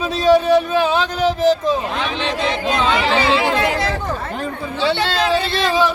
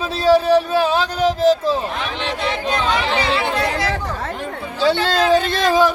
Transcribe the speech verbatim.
Railway ಆಗಲೇಬೇಕು. ಎಲ್ಲಿವರೆಗೆ